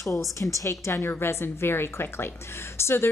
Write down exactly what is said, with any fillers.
tools can take down your resin very quickly. So there's